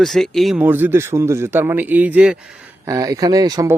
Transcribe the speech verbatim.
এই মসজিদের সৌন্দর্য, তার মানে এই যে এখানে সম্ভব